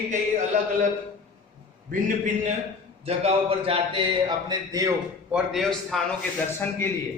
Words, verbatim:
कई अलग अलग भिन्न भिन्न जगहों पर जाते हैं अपने देव और देव स्थानों के दर्शन के लिए।